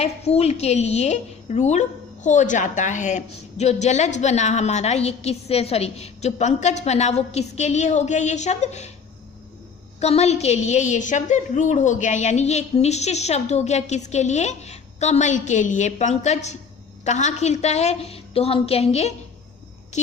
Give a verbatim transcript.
फूल के लिए रूढ़ हो जाता है। जो जलज बना हमारा ये किससे सॉरी जो पंकज बना वो किसके लिए हो गया ये शब्द? कमल के लिए ये शब्द रूढ़ हो गया, यानी ये एक निश्चित शब्द हो गया किसके लिए? कमल के लिए। पंकज कहाँ खिलता है तो हम कहेंगे